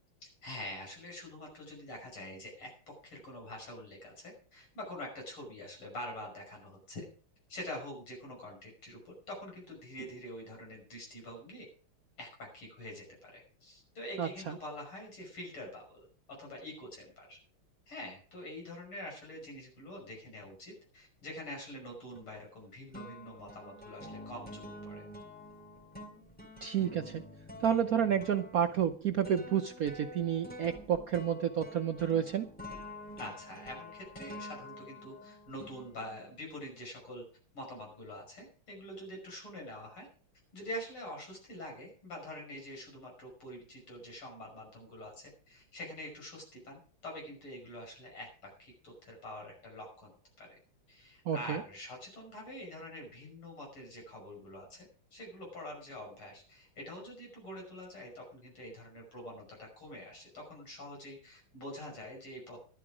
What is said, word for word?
হ্যাঁ, আসলে শুধুমাত্র যদি দেখা যায় যে এক পক্ষের কোনো ভাষা উল্লেখ আছে বা কোনো একটা ছবি আসলে বারবার দেখানো হচ্ছে, সেটা হোক যেকোনো কনটেন্টের উপর, তখন কিন্তু ধীরে, ধীরে ওই ধরনের দৃষ্টিভঙ্গি একপাক্ষিক হয়ে যেতে পারে। তো একে আচ্ছা। কিন্তু বলা হয় যে ফিল্টার বাবল অথবা ইকো চেম্বার। হ্যাঁ, তো এই ধরনের আসলে জিনিসগুলো দেখে নেওয়া উচিত। যেখানে আসলে নতুন বা এরকম ভিন্ন, ভিন্ন মতামতগুলো আসলে কম চোখে পড়ে। ঠিক আছে। তাহলে ধরেন একজন পাঠক কিভাবে বুঝবে যে তিনি এক পক্ষের মধ্যে তথ্যের মধ্যে রয়েছেন? আচ্ছা, এমন ক্ষেত্রে সাধারণত কিন্তু নতুন বা বিপরীত যে সকল মতামতগুলো আছে, এগুলো যদি একটু শুনে নেওয়া হয়, যদি আসলে অস্বস্তি লাগে বা ধরেন এই যে শুধুমাত্র পরিচিত যে সংবাদ মাধ্যমগুলো আছে, সেখানে একটু স্বস্তি পান, তবে কিন্তু এগুলো আসলে একপাক্ষিক তথ্যের পাওয়ার একটা লক্ষণ হতে পারে। ওকে। আর সচেতনভাবে এই ধরনের ভিন্ন মতের যে খবরগুলো আছে, সেগুলো পড়ার যে অভ্যাস, এটাও যদি একটু গড়ে তোলা যায়, তখন কিন্তু এই ধরনের প্রবণতাটা কমে আসে। তখন সহজেই বোঝা যায় যে এই পথ